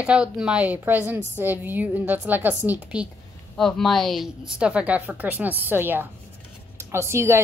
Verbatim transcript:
Check out my presents if you, and that's like a sneak peek of my stuff I got for Christmas. So yeah, I'll see you guys.